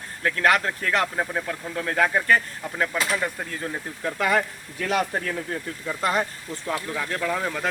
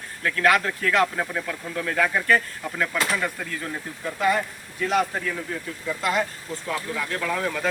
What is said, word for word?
लेकिन याद रखिएगा अपने अपने प्रखंडों में जाकर के अपने प्रखंड स्तरीय जो नेतृत्व करता है, जिला स्तरीय नेतृत्व करता है, उसको आप लोग आगे बढ़ावे, मदद